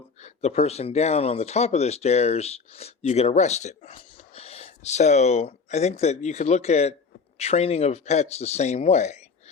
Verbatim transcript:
the person down on the top of the stairs, you get arrested. So I think that you could look at training of pets the same way.